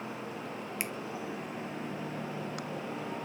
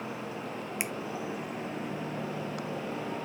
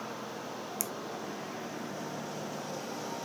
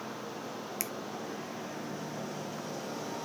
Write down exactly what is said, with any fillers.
(no speech)